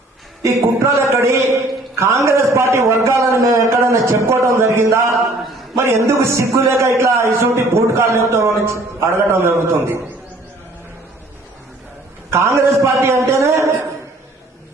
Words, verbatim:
ఈ కుట్రలు ఎక్కడి? కాంగ్రెస్ పార్టీ వర్గాలను మేము ఎక్కడైనా చెప్పుకోవడం జరిగిందా? మరి ఎందుకు సిగ్గు లేక ఇట్లా ఇటువంటి బూటకాలు చెప్తామని అడగటం జరుగుతుంది. కాంగ్రెస్ పార్టీ అంటేనే